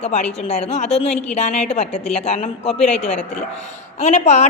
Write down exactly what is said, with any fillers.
ഒക്കെ പാടിയിട്ടുണ്ടായിരുന്നു. അതൊന്നും എനിക്ക് ഇടാനായിട്ട് പറ്റത്തില്ല, കാരണം കോപ്പിറൈറ്റ് വരത്തില്ല. അങ്ങനെ പാ